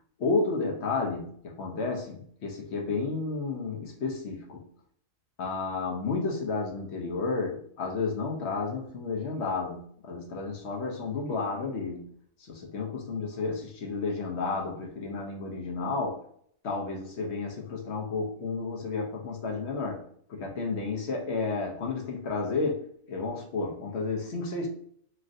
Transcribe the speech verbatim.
Outro detalhe que acontece, esse aqui é bem específico. Ah, muitas cidades do interior, às vezes não trazem o filme legendado, às vezes trazem só a versão dublada dele. Se você tem o costume de assi- assistir ele legendado, preferindo a língua original, talvez você venha se frustrar um pouco quando você vier para uma cidade menor. Porque a tendência é, quando eles têm que trazer, é, vamos supor, vamos trazer cinco, seis